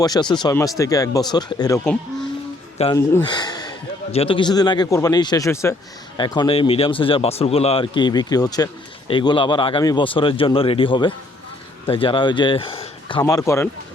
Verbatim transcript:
বয়স আছে ছয় মাস থেকে এক বছর এরকম। কারণ যেহেতু কিছুদিন আগে কোরবানি শেষ হয়েছে, এখন এই মিডিয়াম সাইজের বাছুরগুলো আর কি বিক্রি হচ্ছে। এইগুলো আবার আগামী বছরের জন্য রেডি হবে। তাই যারা ওই যে খামার করেন